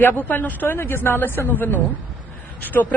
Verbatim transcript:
Я буквально щойно дізналася новину, що